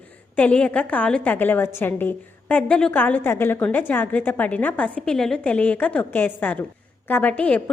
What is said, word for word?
తెలియక కాలు తగలవచ్చండి. పెద్దలు కాలు తగలకుండా జాగ్రత్త పడినా పసిపిల్లలు తెలియక తొక్కేస్తారు. కాబట్టి ఎప్పుడు